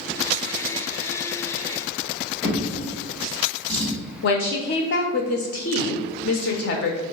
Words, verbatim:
When she came back with his tea, Mister Tepper